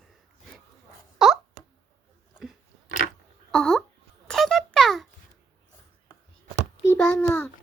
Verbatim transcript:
어? 어? 찾았다. 리방아.